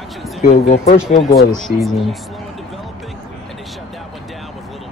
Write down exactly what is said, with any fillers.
Field goal, first field goal of the season.